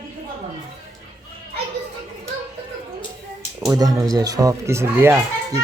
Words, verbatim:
ওই দেখেন ওই যে সব কিছু লিয়া